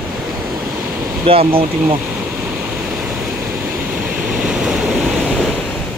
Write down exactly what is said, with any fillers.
Dah mau tinggal.